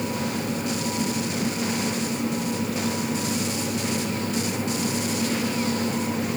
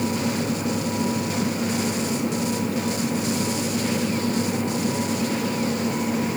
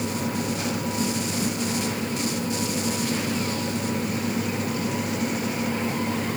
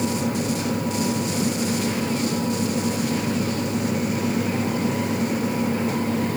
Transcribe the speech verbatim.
(no speech)